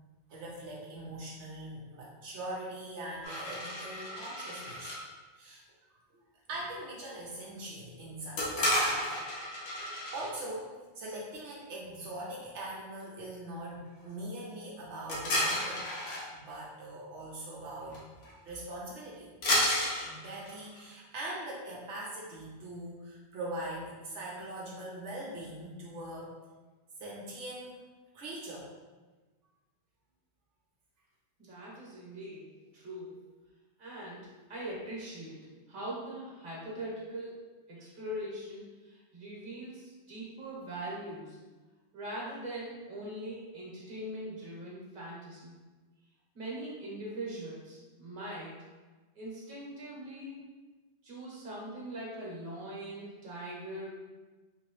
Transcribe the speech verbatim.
reflect emotional maturity and ethical consciousness. I think which are essential in science. Also, selecting an exotic animal is not merely about nature, but uh, also about responsibility, empathy, and the capacity to provide psychological well being to a sentient creature. That is indeed true. And I appreciate how the hypothetical exploration reveals deeper values rather than only entertainment driven fantasy. Many individuals might instinctively choose something like a lion, tiger,